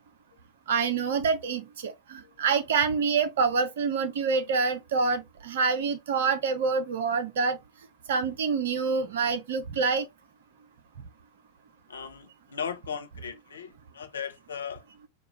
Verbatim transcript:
I know that itch. I can be a powerful motivator. Thought, have you thought about what that something new might look like? Um, not concretely. No, that's the